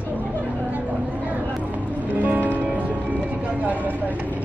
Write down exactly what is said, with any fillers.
時間がありました。